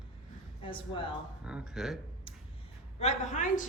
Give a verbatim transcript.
as well. Okay. Right behind